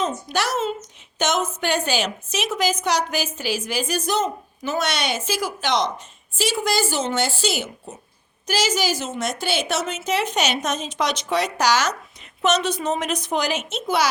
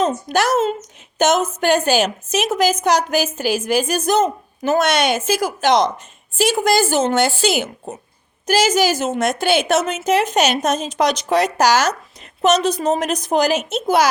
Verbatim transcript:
um, dá um. Então, por exemplo, cinco vezes quatro vezes três vezes um, não é cinco, ó, cinco vezes um não é cinco. três vezes um não é três, então não interfere. Então, a gente pode cortar quando os números forem iguais.